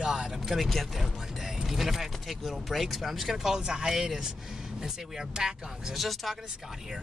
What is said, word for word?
God, I'm gonna get there one day, even if I have to take little breaks, but I'm just gonna call this a hiatus and say we are back on, because I was just talking to Scott here.